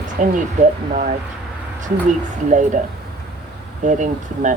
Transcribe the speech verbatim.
continued that night. Two weeks later, heading to my